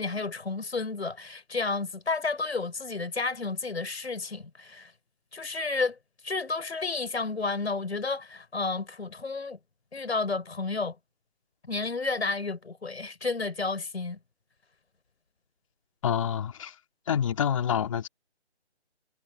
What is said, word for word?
你还有重孙子这样子，大家都有自己的家庭，有自己的事情，就是这都是利益相关的。我觉得，嗯、呃，普通遇到的朋友，年龄越大越不会真的交心。哦，那你到了老了